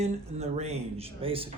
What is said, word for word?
in the range, basically.